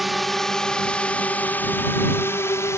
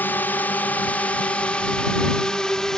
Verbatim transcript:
(no speech)